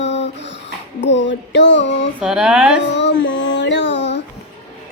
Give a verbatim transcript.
ગોટો સરસ ગોમળો